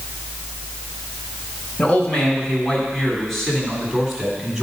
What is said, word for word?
An old man with a white beard was sitting on the doorstep enjoying